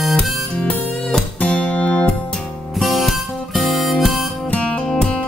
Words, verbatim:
(no speech)